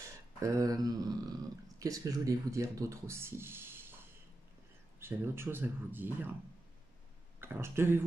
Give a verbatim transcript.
Euh, Qu'est-ce que je voulais vous dire d'autre aussi? J'avais autre chose à vous dire. Alors, je devais vous